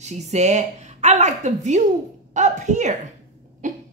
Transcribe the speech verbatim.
she said. I like the view up here.